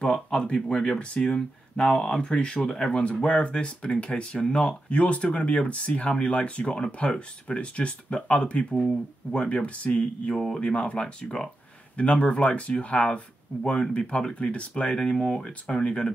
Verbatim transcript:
but other people won't be able to see them. Now, I'm pretty sure that everyone's aware of this, but in case you're not, you're still going to be able to see how many likes you got on a post, but it's just that other people won't be able to see your the amount of likes you got. The number of likes you have won't be publicly displayed anymore. It's only going to